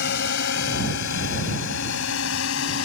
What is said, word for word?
(no speech)